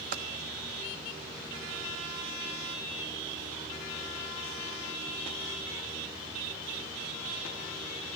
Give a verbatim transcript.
(no speech)